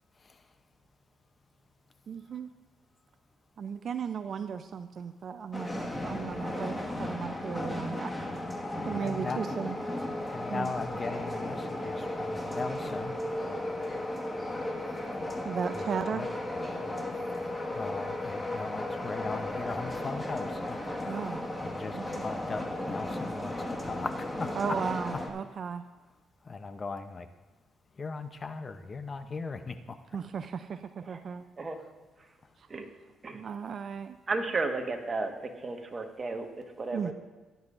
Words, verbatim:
Mm-hmm. I'm beginning to wonder something, but I'm going to wait until my period. It may be now, too soon. Now I'm getting messages from Nelson. About chatter? Uh, no, it's right on here on the phone house. Oh. It just popped up. Nelson wants to talk. Oh, wow. Okay. And I'm going like, you're on Chatter. You're not here anymore. All right. I'm sure they'll get the, the kinks worked out with whatever. Mm.